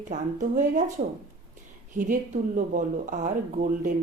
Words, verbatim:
ক্লান্ত হয়ে গেছো? হীরের তুল্য বলো আর গোল্ডেন